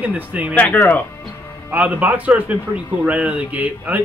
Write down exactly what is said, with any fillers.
in this thing, man. Batgirl. Uh, the box art's been pretty cool right out of the gate. I like